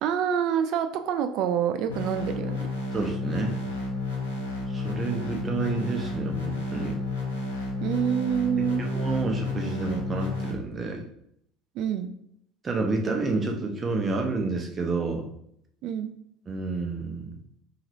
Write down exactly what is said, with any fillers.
ああ、じゃあ男の子よく飲んでるよね。そうですね。それぐらいですね、本当に。うーで基ん。本はもう食事で賄ってるんで。うん。ただビタミンちょっと興味あるんですけど、うん。うーん。